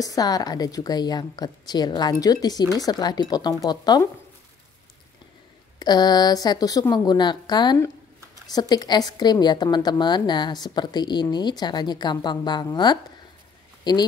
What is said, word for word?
besar, ada juga yang kecil. Lanjut di sini setelah dipotong-potong, eh, saya tusuk menggunakan stik es krim ya teman-teman. Nah seperti ini caranya, gampang banget. Ini